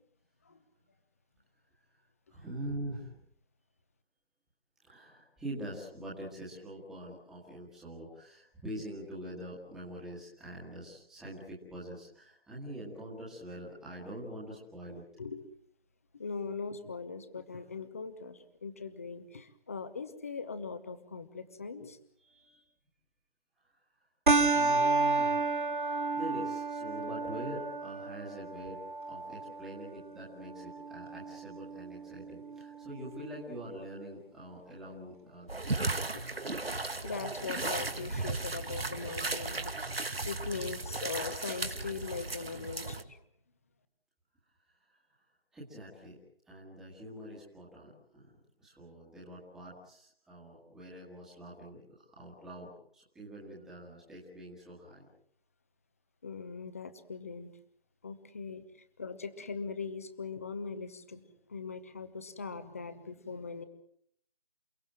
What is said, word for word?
Hmm, he does, but it's a slow burn of him. So, piecing together memories and uh, scientific puzzles, and he encounters well. I don't want to spoil it. No, no spoilers, but an encounter. Intriguing. Uh, is there a lot of complex science? Hmm, there is so, but where uh, has a way of explaining it that makes it uh, accessible and exciting. So you feel like you are learning uh, along uh, the way. That's what I appreciated about the non-fiction. It makes uh, science feel like an adventure. Exactly, and the humor is spot on. Mm, So there were parts uh, where I was laughing out loud, so even with the stakes being so high. Mm, that's brilliant. Okay, Project Hail Mary is going on my list too. I might have to start that before my